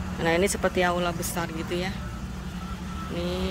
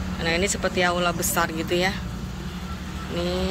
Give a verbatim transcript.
Nah ini seperti aula besar gitu ya. Nih